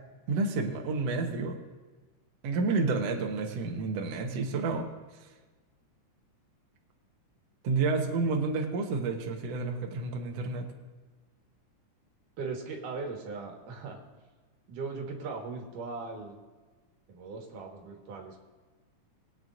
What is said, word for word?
Una semana, un mes, digo. En cambio, el internet, un mes sin internet, sí, sobrado. Tendrías un montón de excusas, de hecho, si eres de los que trabajan con internet. Pero es que, a ver, o sea, yo, yo que trabajo virtual, tengo dos trabajos virtuales,